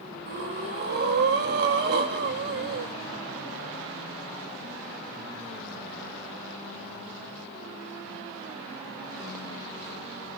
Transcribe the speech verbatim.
(no speech)